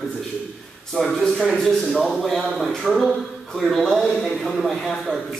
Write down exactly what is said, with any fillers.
position. So I've just transitioned all the way out of my turtle, cleared a leg, and come to my half guard position.